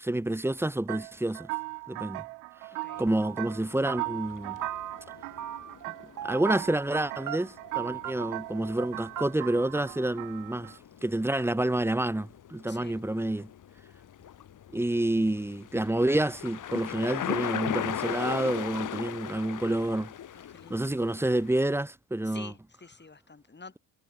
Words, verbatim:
Semipreciosas o preciosas, depende. Ok. Como, como si fueran... mm, Algunas eran grandes, tamaño como si fuera un cascote, pero otras eran más que te entraran en la palma de la mano, el tamaño Sí. promedio. Y las movías y por lo general tenían algún termocelado o tenían algún color. No sé si conoces de piedras, pero Sí, sí, sí, bastante. No